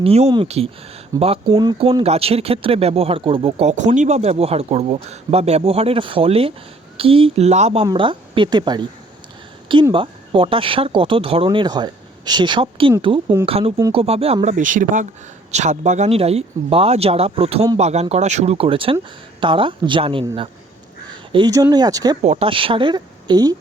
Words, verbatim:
নিয়ম কি বা কোন কোন গাছের ক্ষেত্রে ব্যবহার করব, কখনই বা ব্যবহার করব, বা ব্যবহারের ফলে কি লাভ আমরা পেতে পারি, কিংবা পটাশ সার কত ধরনের হয় সেসব কিন্তু পুঙ্খানুপুঙ্খভাবে আমরা বেশিরভাগ ছাদ বাগানিরাই বা যারা প্রথম বাগান করা শুরু করেছেন তারা জানেন না। এই জন্যই আজকে পটাশ সারের এই